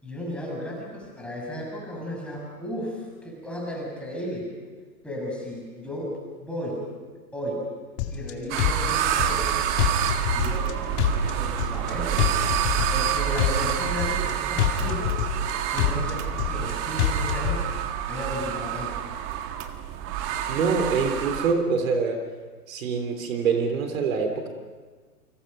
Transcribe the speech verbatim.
Y uno miraba los gráficos y para esa época uno decía, uff, qué cosa tan increíble. Pero si yo voy hoy y reviso No, e incluso, o sea, sin, sin venirnos a la época